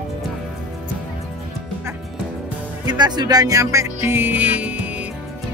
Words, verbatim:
Kita sudah nyampe di